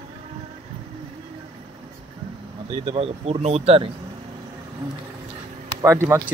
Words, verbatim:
आता इथं बघा पूर्ण उतार आहे, पाठीमागची